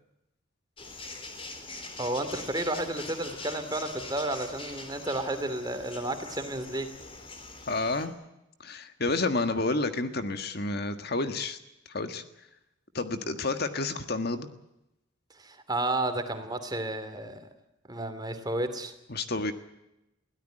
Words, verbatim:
هو انت الفريق الوحيد اللي تقدر تتكلم فعلا في الدوري، علشان انت الوحيد اللي اللي معاك الشامبيونز ليج. اه يا باشا، ما انا بقول لك انت مش ما تحاولش تحاولش. طب بت- اتفرجت على الكلاسيكو بتاع النهارده؟ اه ده كان ماتش آه، ما, ما يتفوتش. مش طبيعي.